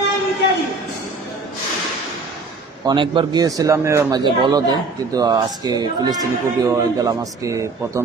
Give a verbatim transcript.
অনেকবার গিয়েছিলাম এর মাঝে বলদে, কিন্তু আজকে ফিলিস্তিনি কুটিও গেলাম আজকে প্রথম।